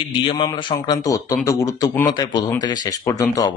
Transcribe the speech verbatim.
DA মামলা সংক্রান্ত অত্যন্ত গুরুত্বপূর্ণ, তাই প্রথম থেকে শেষ পর্যন্ত